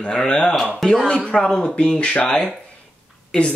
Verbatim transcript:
I don't know. The only problem with being shy